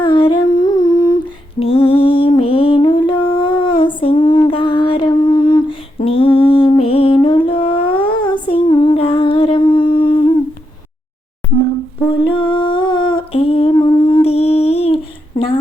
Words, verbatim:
నీ మేనులో సింగారం, నీ మేనులో సింగారం. మబ్బులో ఏముంది నా